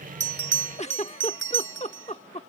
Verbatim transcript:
(no speech)